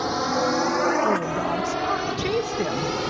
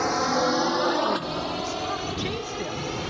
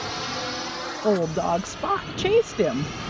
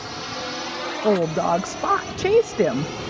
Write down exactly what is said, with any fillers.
Old dog Spot chased him.